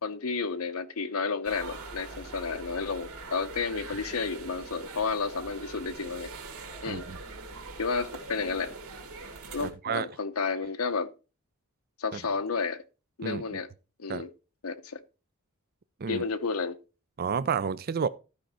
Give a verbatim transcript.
คนที่อยู่ในลัทธิน้อยลงก็ได้แบบในศาสนาน้อยลงเราก็ยังมีคนที่เชื่ออยู่บางส่วนเพราะว่าเราสามารถพิสูจน์ได้จริงเลยอืมคิดว่าเป็นอย่างนั้นแหละโลกความตายมันก็แบบซับซ้อนด้วยอ่ะเรื่องพวกเนี้ยอืมใช่ใช่ที่คุณจะพูดอะไรอ๋อเปล่าผมแค่จะบอก